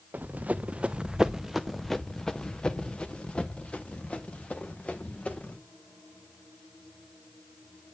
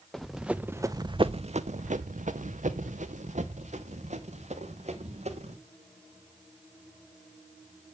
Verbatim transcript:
(no speech)